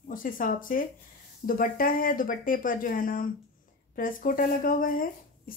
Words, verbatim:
उस हिसाब से दुपट्टा है, दुपट्टे पर जो है ना प्रेस कोटा लगा हुआ है।